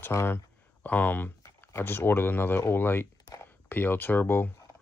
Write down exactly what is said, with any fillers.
time. Um, I just ordered another Olight P L Turbo